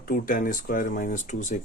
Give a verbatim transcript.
two tan square minus two sec